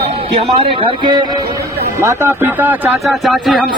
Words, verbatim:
कि हमारे घर के माता पिता, चाचा चाची हम